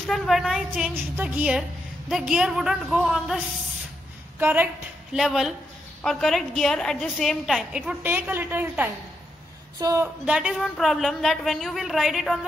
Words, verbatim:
then when I changed the gear, the gear wouldn't go on the correct level or correct gear at the same time. It would take a little time. So that is one problem, that when you will ride it on the